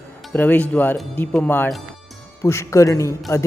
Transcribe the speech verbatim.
प्रवेशद्वार, दीपमाळ, पुष्करणी,